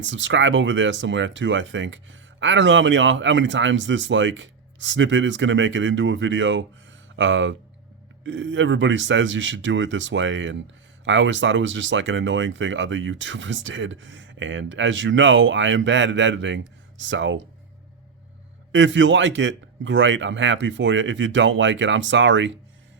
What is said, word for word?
Subscribe over there somewhere too, I think. I don't know how many how many times this like snippet is gonna make it into a video. Uh, everybody says you should do it this way, and I always thought it was just like an annoying thing other YouTubers did. And as you know, I am bad at editing, so if you like it, great, I'm happy for you. If you don't like it, I'm sorry.